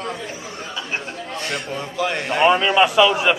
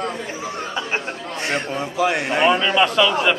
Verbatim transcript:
Simple and plain. The Army of my soldiers.